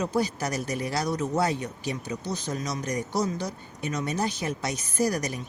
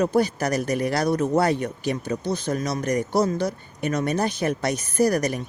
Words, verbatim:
propuesta del delegado uruguayo, quien propuso el nombre de Cóndor en homenaje al país sede del encuentro